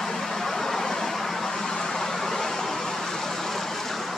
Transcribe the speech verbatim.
(no speech)